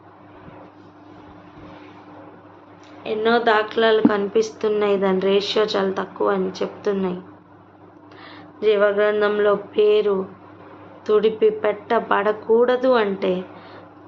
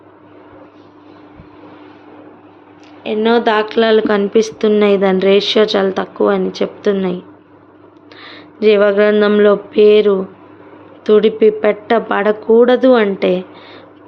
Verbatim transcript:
ఎన్నో దాఖలాలు కనిపిస్తున్నాయి దాని రేషియో చాలా తక్కువ అని చెప్తున్నాయి. జీవగ్రంథంలో పేరు తుడిపి పెట్టబడకూడదు అంటే